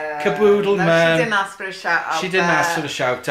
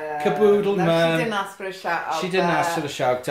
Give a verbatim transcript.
Caboodle Man. No, she didn't ask for a shout out. She didn't ask for a shout out.